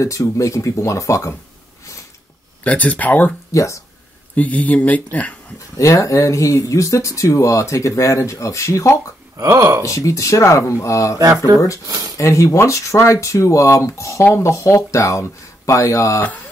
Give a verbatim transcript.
to making people want to fuck him. That's his power? Yes. He, he can make... Yeah. yeah, and he used it to uh, take advantage of She-Hulk. Oh. She beat the shit out of him uh, After? afterwards. And he once tried to um, calm the Hulk down by... Uh,